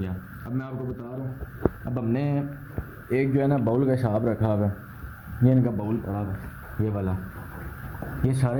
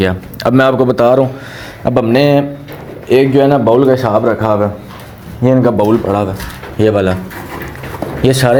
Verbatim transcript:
अब मैं आपको बता रहा हूँ, अब हमने एक जो है ना बाउल का हिसाब रखा हुआ, ये इनका बाउल पड़ा हुआ, ये वाला, ये सारे